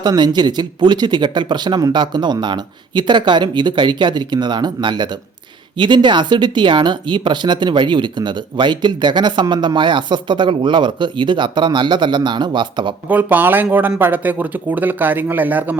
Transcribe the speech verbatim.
നെഞ്ചിരിച്ചിൽ പുളിച്ചു തികട്ടൽ പ്രശ്നമുണ്ടാക്കുന്ന ഒന്നാണ്. ഇത്തരക്കാരും ഇത് കഴിക്കാതിരിക്കുന്നതാണ് നല്ലത്. ഇതിൻ്റെ അസിഡിറ്റിയാണ് ഈ പ്രശ്നത്തിന് വഴിയൊരുക്കുന്നത്. വയറ്റിൽ ദഹന സംബന്ധമായ അസ്വസ്ഥതകൾ ഉള്ളവർക്ക് ഇത് അത്ര നല്ലതല്ലെന്നാണ് വാസ്തവം. അപ്പോൾ പാളയംകോടൻ പഴത്തെക്കുറിച്ച് കൂടുതൽ കാര്യങ്ങൾ എല്ലാവർക്കും